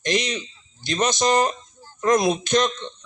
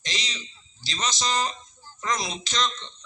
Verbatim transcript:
ଏହି ଦିବସର ମୁଖ୍ୟ